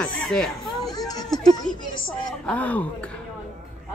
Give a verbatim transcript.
Myself. Oh, God.